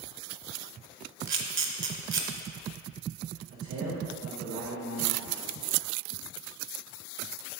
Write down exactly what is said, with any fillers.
tail of the lion.